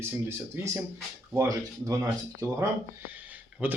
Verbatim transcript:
сімдесят вісім, важить дванадцять кілограм.